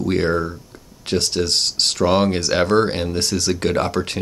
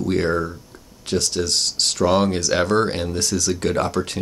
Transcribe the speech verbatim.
We are just as strong as ever, and this is a good opportunity